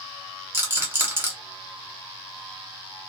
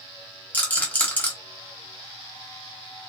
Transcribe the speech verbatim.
(no speech)